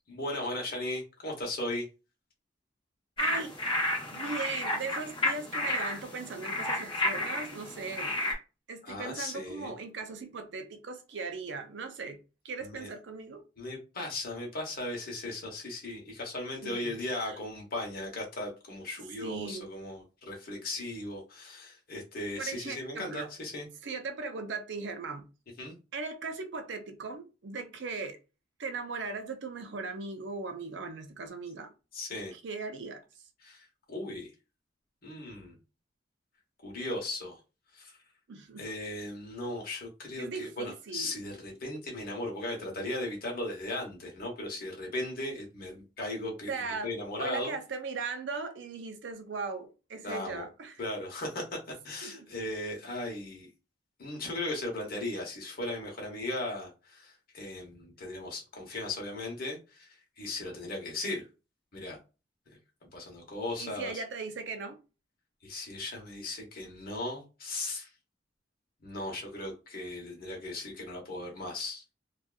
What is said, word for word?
Bueno, buenas, Yanni. ¿Cómo estás hoy? Ay, bien, de esos días que me levanto pensando en cosas absurdas, no sé, estoy Ah, pensando como sí. en casos hipotéticos que haría, no sé, ¿quieres Me, pensar conmigo? me pasa, me pasa a veces eso, sí, sí. Y casualmente hoy el Sí, día acompaña. Acá está como lluvioso, sí. como reflexivo. Este, Por sí, sí, sí, me encanta, ejemplo, sí, sí. si yo te pregunto a ti, Germán, Ujú. en el caso hipotético de que te enamoraras de tu mejor amigo o amiga, bueno, en este caso amiga, Sí. ¿qué harías? Uy, mm, curioso. Eh, no, yo creo Es que, bueno, si difícil. de repente me enamoro, porque me trataría de evitarlo desde antes, ¿no? Pero si de repente eh, me caigo O que, que estoy sea, hoy la enamorado. quedaste mirando y dijiste, wow, es ella. Amo, claro. Eh, ay, mm, yo creo que se lo plantearía. Si fuera mi mejor amiga, em, tendríamos confianza, obviamente, y se lo tendría que decir. Mira, eh, están pasando Y si ella cosas. te dice que no, Y si ella me dice que no, no, yo creo que le tendría que decir que no la puedo ver más.